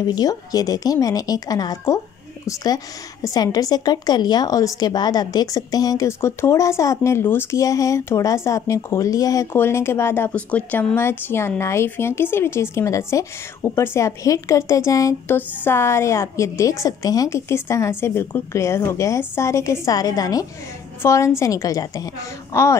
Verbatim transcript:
Video. ये देखें मैंने एक अनार को उसका सेंटर से कट कर लिया और उसके बाद आप देख सकते हैं कि उसको थोड़ा सा आपने लूज़ किया है, थोड़ा सा आपने खोल लिया है। खोलने के बाद आप उसको चम्मच या नाइफ़ या किसी भी चीज़ की मदद से ऊपर से आप हिट करते जाएं तो सारे आप ये देख सकते हैं कि किस तरह से बिल्कुल क्लियर हो गया है। सारे के सारे दाने फ़ौरन से निकल जाते हैं। और